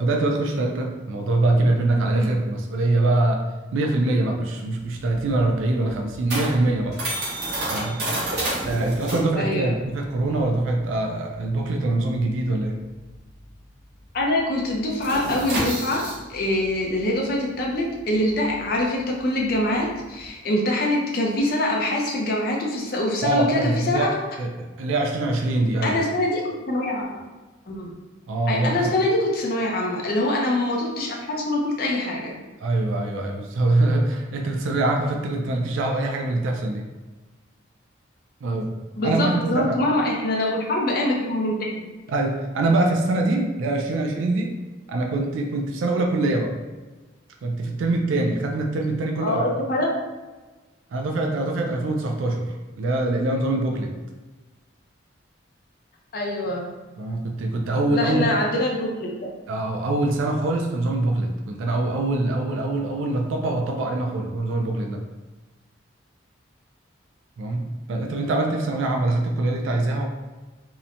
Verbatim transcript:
بدات بقى تخش تالتة، الموضوع بقى كبر منك على الاخر، المسؤوليه بقى مية في المية بقى، مش مش مش تلاتين ولا أربعين ولا خمسين، مية في المية بقى. انت اصلا دفعه دفعه كورونا ولا دفعه آه، البوكلت ولا النظام الجديد ولا ايه؟ انا كنت الدفعه اول دفعه، إيه، اللي هي دفعه التابلت اللي امتحن. عارف انت كل الجامعات امتحنت، كان في سنه ابحاث في الجامعات وفي الس... وفي ثانوي اه كده كان في اللي سنه هي أبحاث. اللي هي ألفين وعشرين دي، انا ايوه. السنه دي كنت ثانويه عامه. مم. اه أي- انا لا، السنه دي كنت ثانويه عامه، اللي هو انا ما طلبتش ابحاث ولا قلت اي حاجه. ايوه ايوه ايوه بالظبط. انت بتسوي عارف، انت اللي انت مالكش دعوه باي حاجه من اللي بتحصل دي. آه. انا بقى بالظبط في بالظبط، السنه مهما احنا لو الحرب قامت احنا هننتهي. أيوة. انا بقى في السنه دي اللي هي ألفين وعشرين دي، انا كنت كنت في سنه اولى كليه بقى، كنت في الترم الثاني، خدنا الترم الثاني كله على اه بعض. الدفعه ده. انا دفعه انا دفعه ألفين وتسعتاشر، اللي هي اللي هي نظام البوكلت. ايوه. آه، كنت كنت اول لا احنا اول عندنا البوكلت ده. آه، اول سنه خالص في نظام البوكلت، كنت انا اول اول اول اول اول ما اتطبق واتطبق علينا خالص نظام البوكلت ده. تمام. طب انت عملت ايه في ثانويه عامه؟ دخلت الكليه اللي انت عايزاها؟